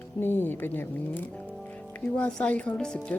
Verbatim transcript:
นี่เป็นแบบนี้พี่ว่าไส้เขารู้สึกจะ